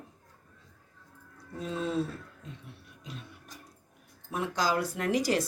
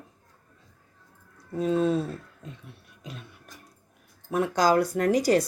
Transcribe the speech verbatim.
మనకు కావాల్సినవన్నీ చేసుకో.